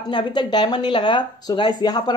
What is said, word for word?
आपने अभी तक डायमंड नहीं लगाया, सो गाइस यहाँ पर